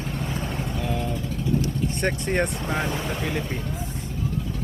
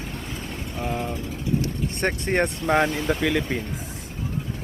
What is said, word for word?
um, sexiest man in the Philippines.